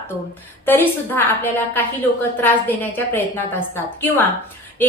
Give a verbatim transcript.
तरी सुद्धा आपल्याला काही लोक त्रास देण्याच्या प्रयत्नात असतात किंवा